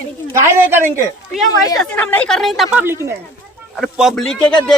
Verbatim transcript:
काहे नहीं करेंगे? पीएम ऐसे हम नहीं कर रहे हैं पब्लिक में। अरे पब्लिक के